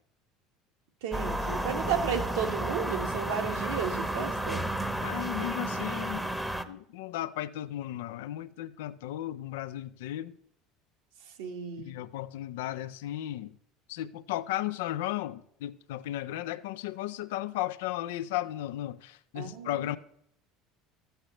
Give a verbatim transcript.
Tem. Mas não dá pra ir todo mundo? São vários dias de festa? Não dá pra ir todo mundo, não. É muito cantor no Brasil inteiro. Sim. E a oportunidade, assim, você por tocar no São João, de Campina Grande, é como se fosse você estar no Faustão ali, sabe? No, no- nesse Ah, programa